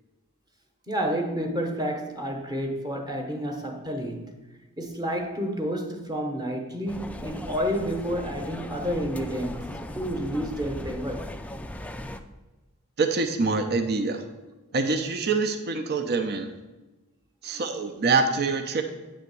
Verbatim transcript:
Yeah, red pepper flakes are great for adding a subtle heat. It's like to toast from lightly in oil before adding other ingredients to release their flavor. That's a smart idea. I just usually sprinkle them in. So, back to your trip.